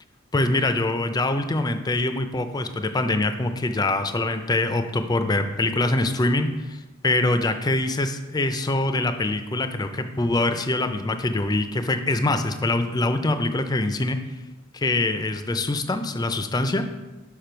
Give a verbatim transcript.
Pues mira, yo ya últimamente he ido muy poco, después de pandemia como que ya solamente opto por ver películas en streaming, pero ya que dices eso de la película, creo que pudo haber sido la misma que yo vi, que fue, es más, es fue la, ul- la última película que vi en cine, que es The Substance, La Sustancia.